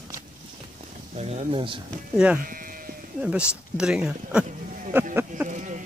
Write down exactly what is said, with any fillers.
Bijna mensen. Ja, en best dringen.